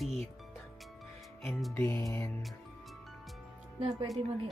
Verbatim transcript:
feet. And then, na pwede maging